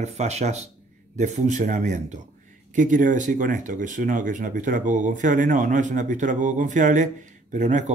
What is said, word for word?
fallas de funcionamiento. ¿Qué quiero decir con esto? ¿Que es, uno, que es una pistola poco confiable? No, no es una pistola poco confiable, pero no es